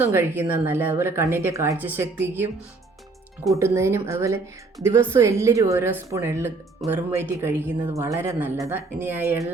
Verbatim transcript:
കഴിക്കുന്നത് നല്ല. അതുപോലെ കണ്ണിൻ്റെ കാഴ്ചശക്തിക്കും കൂട്ടുന്നതിനും അതുപോലെ ദിവസവും എല്ലാവരും ഓരോ സ്പൂൺ എള്ള് വെറും വയറ്റിൽ കഴിക്കുന്നത് വളരെ നല്ലതാണ്. ഇനി ആ എള്ള